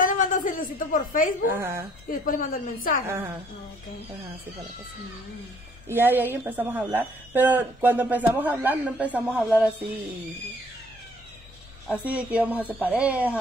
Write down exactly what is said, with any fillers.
Le mando el celucito por Facebook. Ajá. Y después le mando el mensaje. Ajá. Oh, okay. Ajá, sí fue la cosa. Mm. Y ahí, ahí empezamos a hablar. Pero cuando empezamos a hablar, no empezamos a hablar así, así de que íbamos a hacer pareja.